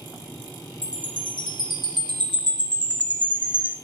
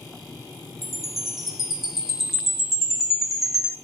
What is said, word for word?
(no speech)